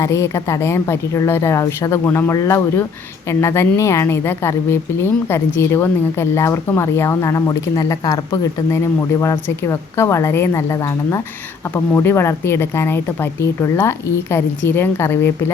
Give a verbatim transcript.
നരയൊക്കെ തടയാൻ പറ്റിയിട്ടുള്ള ഒരു ഔഷധ ഗുണമുള്ള ഒരു എണ്ണ തന്നെയാണ് ഇത്. കറിവേപ്പിലയും കരിഞ്ചീരകവും നിങ്ങൾക്ക് എല്ലാവർക്കും അറിയാവുന്നതാണ്. മുടിക്ക് നല്ല കറുപ്പ് കിട്ടുന്നതിനും മുടി വളർച്ചയ്ക്കും ഒക്കെ വളരെ നല്ലതാണെന്ന്. അപ്പം മുടി വളർത്തിയെടുക്കാനായിട്ട് പറ്റിയിട്ടുള്ള ഈ കരിഞ്ചീരകം, കറിവേപ്പില